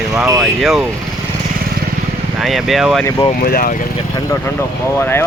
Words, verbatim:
વાવા જેવું અહીંયા બેહવાની બહુ મજા આવે કેમ કે ઠંડો ઠંડો પવન આવ્યો.